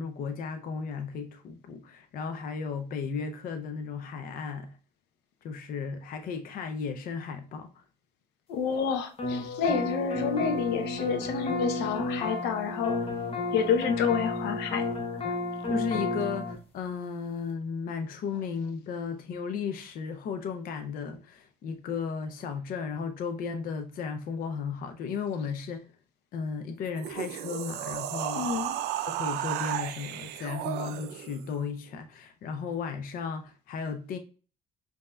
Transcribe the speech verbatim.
入国家公园可以徒步，然后还有北约克的那种海岸，就是还可以看野生海豹。哇，那也就是说那里也是相当于一个小海岛，然后也都是周围环海的，就是一个嗯蛮出名的、挺有历史厚重感的一个小镇，然后周边的自然风光很好，就因为我们是嗯一堆人开车嘛，然后就可以周边的什么自然风光都去兜一圈，然后晚上还有订